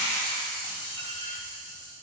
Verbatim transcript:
(no speech)